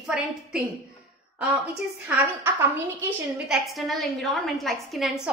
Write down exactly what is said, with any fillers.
different thing uh, which is having a communication with external environment like skin and soil.